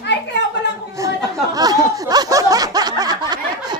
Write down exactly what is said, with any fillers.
Ay, kaya walang kumuha ng bako.